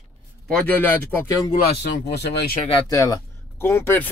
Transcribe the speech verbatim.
Pode olhar de qualquer angulação que você vai enxergar a tela com perfeição.